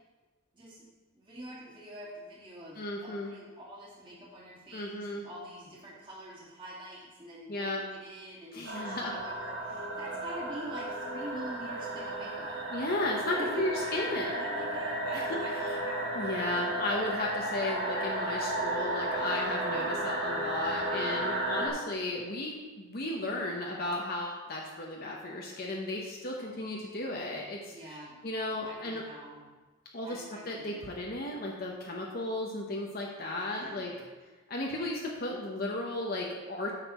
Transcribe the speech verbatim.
just video after video after video of, mm-hmm. of putting all this makeup on your face, mm-hmm. all these different colors of highlights, and then yep. it in and it's whatever. That's gotta be like three millimeters thick makeup. Yeah, it's not good for your skin. Yeah, I would have to say, like in my school, like I have noticed that a lot, and honestly, we we learn about how that's really bad for your skin, and they still continue to do it. It's yeah. you know, and all the stuff that they put in it, like the chemicals and things like that. Like, I mean, people used to put literal like art